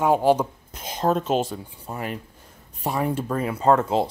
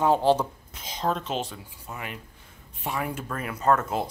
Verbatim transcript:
out all the particles and fine, fine debris and particles.